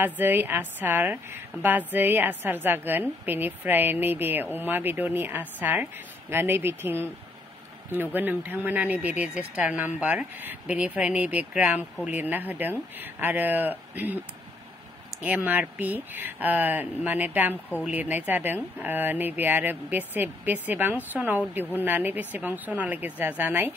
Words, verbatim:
बाजै आसार बाजै आसार जागोन बेनिफ्राय नैबे अमा बेदरनि आसार नैबेथिं नुगोन नोंथांमोना नैबे रेजिस्टार नाम्बार बेनिफ्राय नैबे ग्रामखौ लिरना होदों आरो एमआरपि माने दामखौ लिरनाय जादों नैबे आरो बेसे बेसेबां सनाव दिहुननानै बेसेबां सनालागै जाजानाय